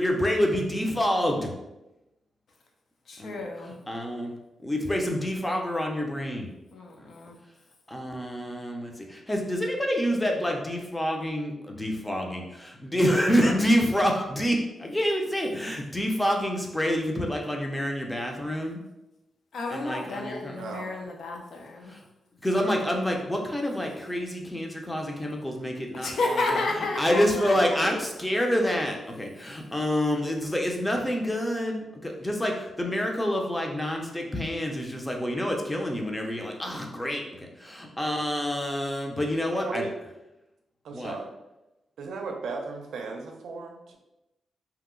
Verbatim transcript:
your brain would be defogged. True. Um, we'd spray some defogger on your brain. Mm-hmm. Um, let's see. Has does anybody use that like defogging, defogging, de- defrog, de- I can't even say it. Defogging spray that you can put like on your mirror in your bathroom? Oh, I'm like on your mirror in the bathroom. Because I'm like, I'm like, what kind of like crazy cancer-causing chemicals make it not possible? I just feel like I'm scared of that. Okay, um, it's like it's nothing good. Just like the miracle of like non-stick pans is just like, well, you know, it's killing you whenever you're like, ah, oh, great. Okay, um, but you know what? Wait, I, I'm what? sorry. Isn't that what bathroom fans are for?